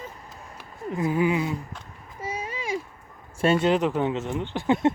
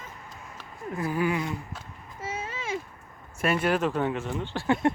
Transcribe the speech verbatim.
Sence de dokunan kazanır.